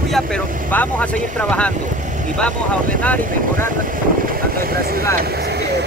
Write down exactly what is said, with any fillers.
Pero vamos a seguir trabajando y vamos a ordenar y mejorar a nuestra ciudad. Así que